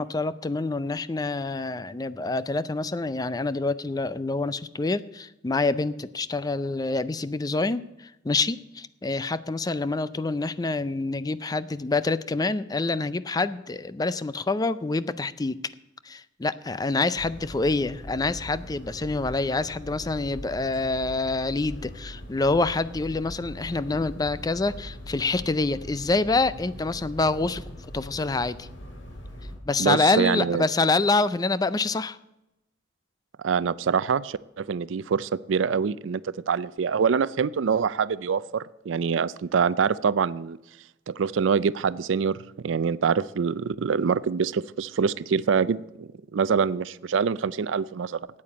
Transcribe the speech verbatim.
طلبت منه ان احنا نبقى ثلاثة مثلا. يعني انا دلوقتي اللي اللي هو انا سوفت وير، معايا بنت بتشتغل بي سي بي ديزاين ماشي. إيه، حتى مثلا لما انا قلت له ان احنا نجيب حد بقى تلات كمان، قال لي انا هجيب حد بقى لسه متخرج ويبقى تحتيك. لا انا عايز حد فوقيه، انا عايز حد يبقى سينيور عليا، عايز حد مثلا يبقى ليد، اللي هو حد يقول لي مثلا احنا بنعمل بقى كذا في الحته ديت ازاي، بقى انت مثلا بقى غوص في تفاصيلها عادي، بس على بص الاقل يعني بس على الاقل اعرف ان انا بقى ماشي صح. انا بصراحه شايف ان دي فرصه كبيره قوي ان انت تتعلم فيها. اولا انا فهمته ان هو حابب يوفر، يعني اصل انت انت عارف طبعا تكلفته ان هو يجيب حد سينيور. يعني انت عارف ال- الماركت بيصرف فلوس كتير، فاكيد مثلا مش مش اقل من خمسين الف مثلا.